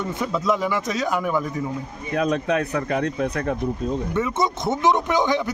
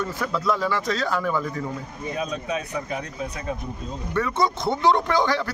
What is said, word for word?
इनसे बदला लेना चाहिए आने वाले दिनों में। क्या लगता है सरकारी पैसे का दुरुपयोग है? बिल्कुल खूब दुरुपयोग है। अभी